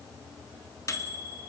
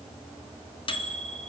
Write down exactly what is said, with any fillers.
(no speech)